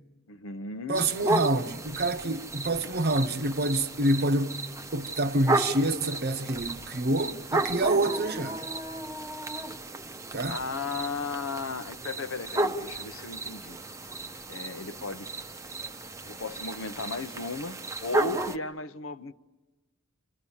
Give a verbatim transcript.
Uhum. Próximo round. O cara que. O próximo round, ele pode, ele pode optar por mexer essa peça que ele criou e criar outra já. Tá? Ah, peraí, peraí, peraí. Deixa eu ver se eu entendi. É, ele pode. Eu posso movimentar mais uma ou criar mais uma.